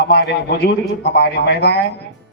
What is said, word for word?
हमारे बुजुर्ग, हमारी महिलाएं